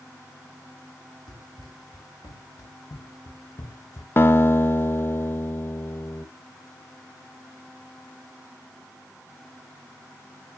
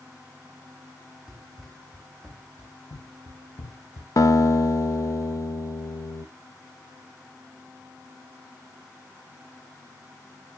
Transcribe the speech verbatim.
(no speech)